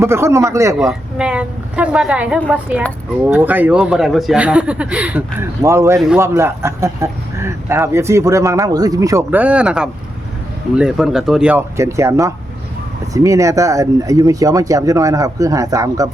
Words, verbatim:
มันเป็นคนมามักเลขบ่แม่นทั้งบ่ได้ทั้งบ่เสียโอ้ใครอยู่บ่ได้บ่เสียนะหมอรวยนี่อ้วมละนะครับ เอฟ ซี ผู้ใดมักนำก็คือสิมีโชคเด้อนะครับเลขเพิ่นก็ตัวเดียวแขนๆเนาะสิมีแน่แต่อายุไม่เขียวมาแจมจักหน่อยนะครับคือห้าสามกับ